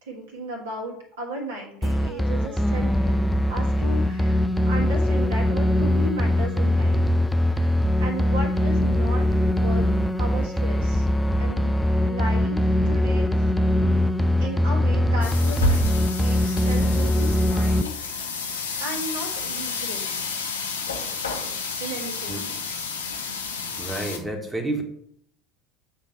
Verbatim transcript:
Thinking about our nineteen age is a set us to understand that what truly matters in life and what is not worth our stress and life today in a way that the nineteen age felt smile and not regret in anything. Right, that's very